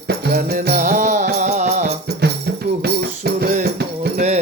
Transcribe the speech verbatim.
জানে না কুহু সুরে মনে